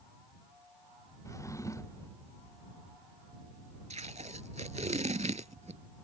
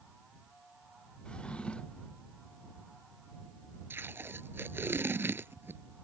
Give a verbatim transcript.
(no speech)